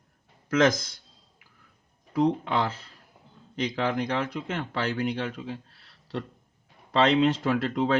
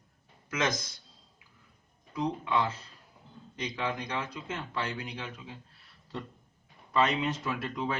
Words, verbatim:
plus two are, एक are निकाल चुके हैं, पाई भी निकाल चुके हैं, तो पाई मीन्स ट्वेंटी टू बाई